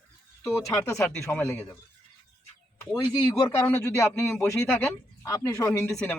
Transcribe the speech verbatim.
তো ছাড়তে ছাড়তে সময় লেগে যাবে। ওই যে ইগোর কারণে যদি আপনি বসেই থাকেন, আপনি সব হিন্দি সিনেমা